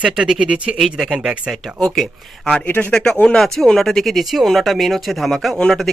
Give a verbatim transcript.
সেটটা দেখিয়ে দিচ্ছি, এই যে দেখেন ব্যাক সাইডটা। ওকে, আর এটার সাথে একটা ওড়না আছে, ওড়নাটা দেখিয়ে দিচ্ছি। ওড়নাটা মেন হচ্ছে ধামাকা, ওড়নাটা